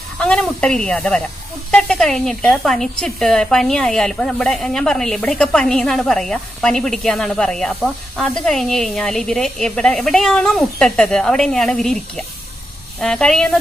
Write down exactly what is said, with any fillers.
അങ്ങനെ മുട്ട വിരിയാതെ വരാം. മുട്ടട്ട് കഴിഞ്ഞിട്ട് പനിച്ചിട്ട് പനി ആയാലും ഇപ്പൊ നമ്മുടെ ഞാൻ പറഞ്ഞില്ലേ ഇവിടെയൊക്കെ പനി എന്നാണ് പറയുക, പനി പിടിക്കാന്നാണ് പറയുക. അപ്പൊ അത് കഴിഞ്ഞ് കഴിഞ്ഞാൽ ഇവരെ എവിടെ എവിടെയാണോ മുട്ടട്ടത് അവിടെ തന്നെയാണ് ഇവരിയ്ക്കുക. കഴിയുന്നത്